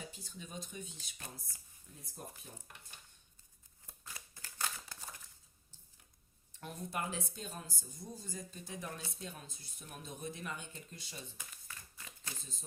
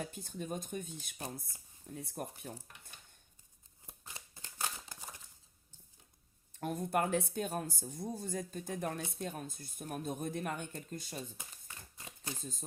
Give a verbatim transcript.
chapitre de votre vie, je pense, les scorpions. On vous parle d'espérance. Vous, vous êtes peut-être dans l'espérance, justement, de redémarrer quelque chose. Que ce soit